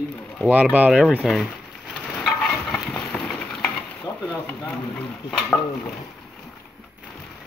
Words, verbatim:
a lot about everything. Something else is down.